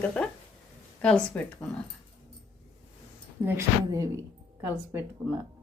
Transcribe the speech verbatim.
కదా కలిసి పెట్టుకున్నాను. లక్ష్మీదేవి కలిసి పెట్టుకున్నాను.